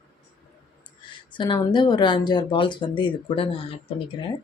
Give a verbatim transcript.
So நான் வந்து ஒரு அஞ்சாறு பால்ஸ் வந்து இது கூட நான் ஆட் பண்ணிக்கிறேன்.